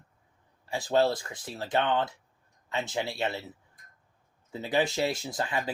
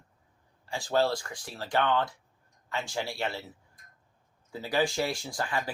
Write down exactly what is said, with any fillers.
as well as Christine Lagarde and Janet Yellen. The negotiations that have been